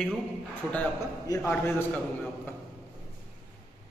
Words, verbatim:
एक रूम छोटा है आपका, ये आठ बाई दस का रूम है आपका।